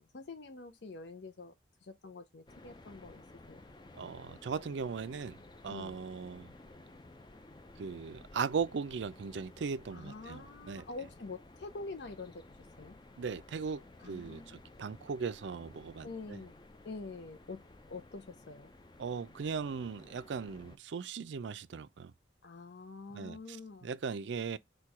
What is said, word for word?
선생님은 혹시 여행지에서 드셨던 것 중에 특이했던 거 있으세요? 어 저 같은 경우에는 네. 어 그 악어 고기가 굉장히 특이했던 것 같아요. 아. 아 네네. 혹시 뭐 태국이나 이런 데 드셨어요? 네. 태국 그 아. 저기 방콕에서 먹어봤는데 예. 예. 어 어떠셨어요? 어 그냥 약간 소시지 맛이더라고요. 네. 아. 약간 이게